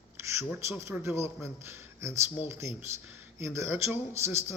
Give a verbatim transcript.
short software development, and small teams. In the Agile system,